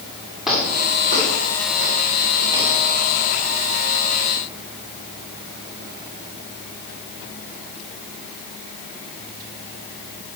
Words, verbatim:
(no speech)